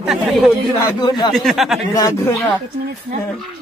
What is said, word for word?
Ginago na. Ginago na.